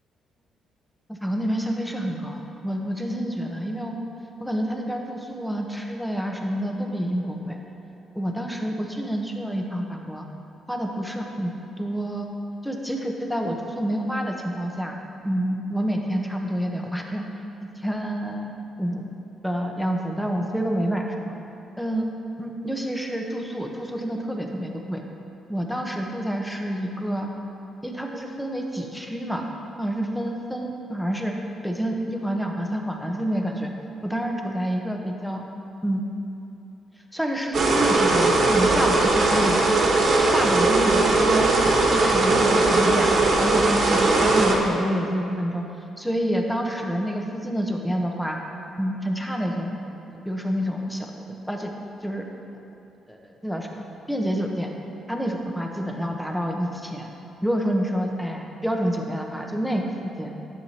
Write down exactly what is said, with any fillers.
那法国那边消费是很高，我我真心觉得，因为我我感觉他那边住宿啊、吃的呀什么的都比英国贵。我当时我去年去了一趟法国，花的不是很多，就即使是在我住宿没花的情况下，嗯，我每天差不多也得花个一千五的样子，但我其实都没买什么。嗯嗯，尤其是住宿，住宿真的特别特别的贵。我当时住在是一个，因为它不是分为几区嘛，好像是分分，好像是北京一环、两环、三环，就那感觉。我当时处在一个比较，嗯，算是市中心的地方，就一下午就可以去大本钟的街，就差不多就是景点，而且它其实开车离首都也就五分钟，所以当时那个附近的酒店的话，嗯，很差那种，比如说那种小 budget，就是呃那叫什么便捷酒店，它那种的话基本要达到一千。如果说你说哎标准酒店的话，就那个附近。